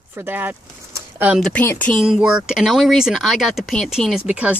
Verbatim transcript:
for that. Um, the Pantene worked, and the only reason I got the Pantene is because